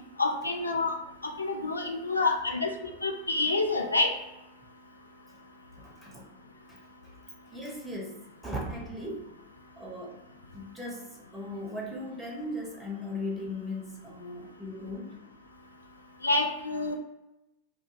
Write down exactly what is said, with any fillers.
often uh, often grow into a understandable pleasure, right? Yes, yes, exactly. Uh, just uh, what you tell, just I'm not getting means uh, you told. Like uh,